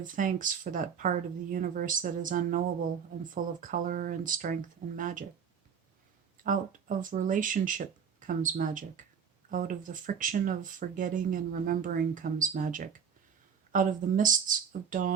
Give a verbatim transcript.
Thanks for that part of the universe that is unknowable and full of color and strength and magic. Out of relationship comes magic. Out of the friction of forgetting and remembering comes magic. Out of the mists of dawn